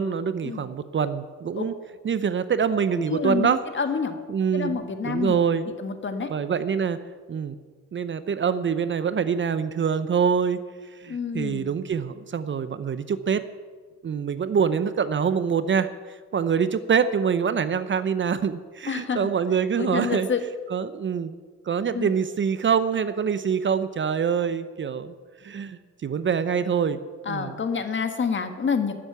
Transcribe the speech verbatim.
Nó được nghỉ Ừm. khoảng một tuần, cũng Ồ. như việc là Tết Âm mình được nghỉ một tuần Ừm, Tết đó. Âm ấy nhỉ? Tết Âm Ừm, ở Việt đúng Nam rồi. nghỉ tầm một tuần đấy. Bởi vậy nên nà ừm, nên nà Tết Âm thì bên này vẫn phải đi làm bình thường thôi. Thì Ừm. đúng kiểu xong rồi mọi người đi chúc Tết, ừm, mình vẫn buồn đến tận nà hôm mùng một nha. Mọi người đi chúc Tết nhưng mình vẫn phải lang thang đi làm. Xong mọi người cứ Tủi hỏi thân thật sự. có ừm, có nhận tiền Ừm. lì xì không hay là có lì xì không? Trời ơi, kiểu, chỉ muốn về ngay thôi. Ờ, Ừm. công nhận na xa nhà cũng nà nhật